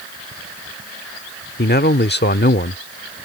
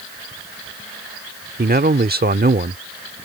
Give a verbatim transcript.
He not only saw no one,